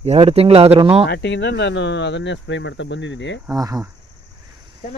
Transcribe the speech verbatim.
ಎರಡು ತಿಂಗಳಾದ್ರೂ ಸ್ಟಾರ್ಟಿಂಗಿಂದ ನಾನು ಅದನ್ನೇ ಸ್ಪ್ರೇ ಮಾಡ್ತಾ ಬಂದಿದ್ದೀನಿ. ಹಾಂ ಹಾಂ